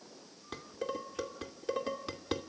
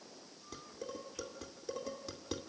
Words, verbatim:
(no speech)